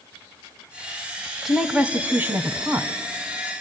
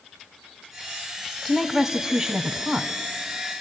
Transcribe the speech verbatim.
To make restitution of a part.